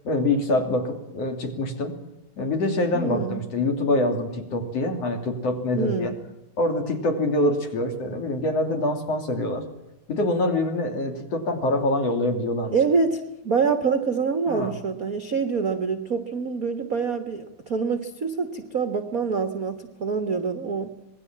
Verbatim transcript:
Böyle bir iki saat bakıp e, çıkmıştım. E, bir de şeyden baktım Hmm. işte YouTube'a yazdım TikTok diye. Hani TikTok nedir diye. Hmm. Orada TikTok videoları çıkıyor işte ne bileyim genelde dans dans ediyorlar. Bir de bunlar birbirine e, TikTok'tan para falan yollayabiliyorlarmış. Evet, bayağı para kazanan varmış Ha. oradan. Ya şey diyorlar, böyle toplumun böyle bayağı bir tanımak istiyorsan TikTok'a bakman lazım artık falan diyorlar. O